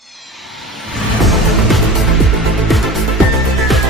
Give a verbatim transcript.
(no speech)